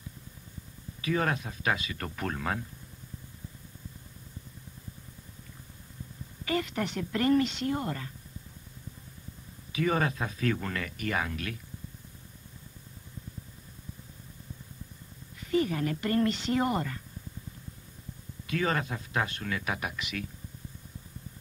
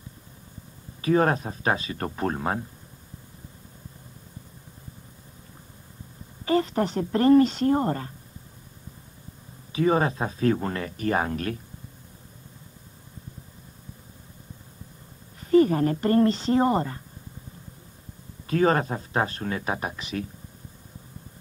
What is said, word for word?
Τι ώρα θα φτάσει το πούλμαν? Έφτασε πριν μισή ώρα. Τι ώρα θα φύγουνε οι Άγγλοι? Φύγανε πριν μισή ώρα. Τι ώρα θα φτάσουνε τα ταξί?